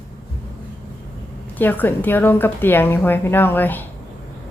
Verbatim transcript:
เที่ยวขึ้นเที่ยวลงกับเตียงนี่พ่อพี่น้องเลย